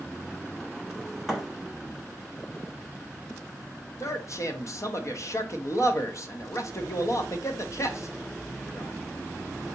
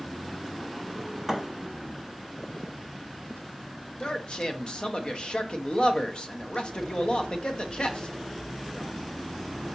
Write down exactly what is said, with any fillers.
Search him, some of you sharking lovers, and the rest of you aloft and get the chest.